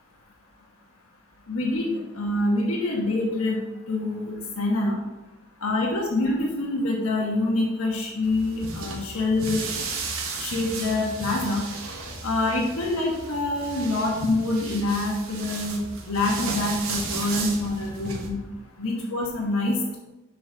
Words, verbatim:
We did uh, we did a day trip to Siena. Uh, it was beautiful with the unique uh, she, uh, shell shaped uh, plaza. Uh, it felt like a lot more relaxed, uh, relaxed than the Jordan on the road, which was a nice.